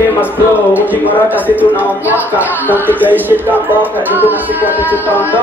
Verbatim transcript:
Mas bro, di marah kasih tunaon maka nanti guys shit kampung, gak dulu nasi kuat itu tonton.